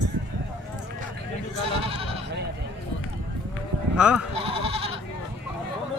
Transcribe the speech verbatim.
हाँ